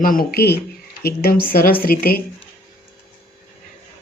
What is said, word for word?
માં મૂકી એકદમ સરસ રીતે